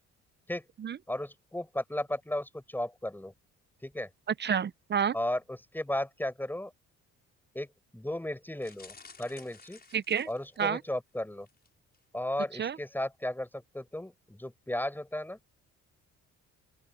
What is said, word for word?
ठीक। हम्म। और उसको पतला पतला उसको चॉप कर लो। ठीक है। अच्छा। हाँ। और उसके बाद क्या करो, एक दो मिर्ची ले लो, हरी मिर्ची, ठीक है। और उसको भी हाँ। चॉप कर लो। और अच्छा। इसके साथ क्या कर सकते हो तुम, जो प्याज होता है ना,